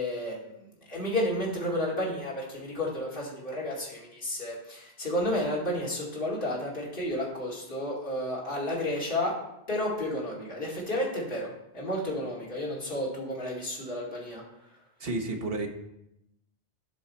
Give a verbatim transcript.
E, e mi viene in mente proprio l'Albania, perché mi ricordo la frase di quel ragazzo che mi disse: secondo me l'Albania è sottovalutata perché io l'accosto uh, alla Grecia, però più economica. Ed effettivamente è vero, è molto economica. Io non so tu come l'hai vissuta l'Albania. Sì, sì, pure io.